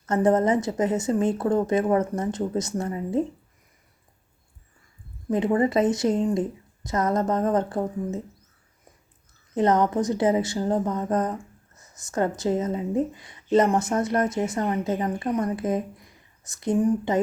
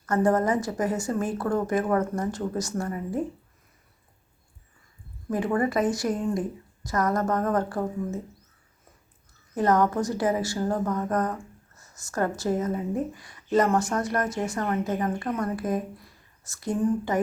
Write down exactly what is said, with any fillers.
అందువల్ల అని చెప్పేసి మీకు కూడా ఉపయోగపడుతుందని చూపిస్తున్నానండి. మీరు కూడా ట్రై చేయండి, చాలా బాగా వర్క్ అవుతుంది. ఇలా ఆపోజిట్ డైరెక్షన్లో బాగా స్క్రబ్ చేయాలండి. ఇలా మసాజ్ లాగా చేసామంటే కనుక మనకి స్కిన్ టైట్